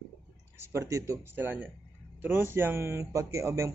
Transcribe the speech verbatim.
Seperti itu istilahnya. Terus yang pakai obeng